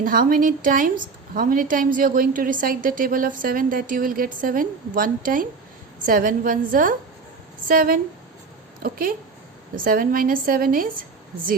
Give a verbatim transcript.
And how many times? How many times you are going to recite the table of seven that you will get seven? One time. seven ones are seven. Okay. So seven minus seven is zero.